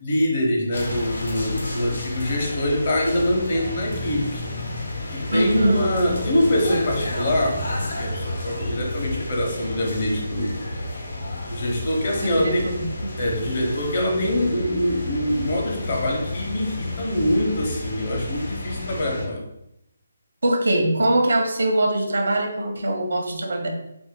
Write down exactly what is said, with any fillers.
líderes, né, do, do, do antigo gestor, ele está ainda mantendo na equipe. E tem uma, tem uma pessoa em particular, diretamente em operação do gabinete do, do gestor, que assim, ela tem, é, do diretor, que ela tem um, um, um modo de trabalho que me irrita muito, assim, eu acho muito difícil trabalhar com ela. Por quê? Como que é o seu modo de trabalho e como que é o modo de trabalho dela?